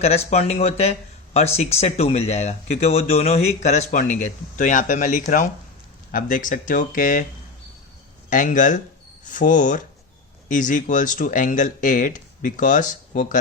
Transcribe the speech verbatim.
Corresponding होते हैं और सिक्स से टू मिल जाएगा क्योंकि वो दोनों ही करस्पॉन्डिंग है। तो यहाँ पे मैं लिख रहा हूँ, आप देख सकते हो कि angle four is equals to angle eight because वो